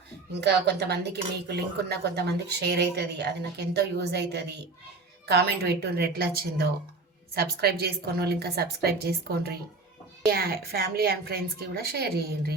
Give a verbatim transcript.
ఇంకా కొంతమందికి మీకు లింక్ ఉన్న కొంతమందికి షేర్ అవుతుంది, అది నాకు ఎంతో యూజ్ అవుతుంది. కామెంట్ పెట్టుండ్రి ఎట్లా వచ్చిందో. సబ్స్క్రైబ్ చేసుకోని వాళ్ళు ఇంకా సబ్స్క్రైబ్ చేసుకోండి. ఫ్యామిలీ అండ్ ఫ్రెండ్స్కి కూడా షేర్ చేయండి.